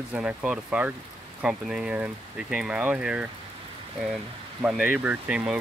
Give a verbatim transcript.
And I called the fire company and they came out here, and my neighbor came over